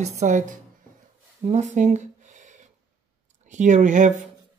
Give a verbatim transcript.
This side nothing. Here we have